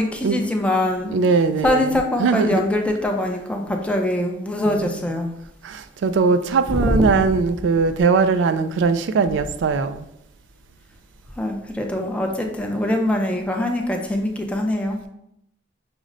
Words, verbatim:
키지지만 네, 네. 살인사건까지 연결됐다고 하니까 갑자기 무서워졌어요. 저도 차분한 그 대화를 하는 그런 시간이었어요. 아, 그래도 어쨌든 오랜만에 이거 하니까 재밌기도 하네요.